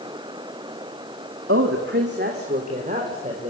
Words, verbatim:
"Oh, the Princess will get up," said